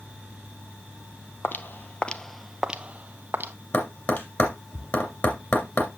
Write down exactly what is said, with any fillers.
(no speech)